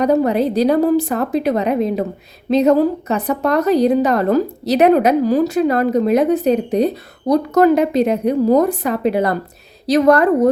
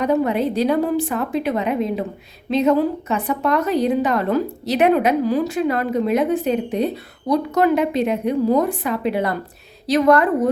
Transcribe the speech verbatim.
மாதம் வரை தினமும் சாப்பிட்டு வர வேண்டும். மிகவும் கசப்பாக இருந்தாலும் இதனுடன் மூன்று நான்கு மிளகு சேர்த்து உட்கொண்ட பிறகு மோர் சாப்பிடலாம். இவ்வாறு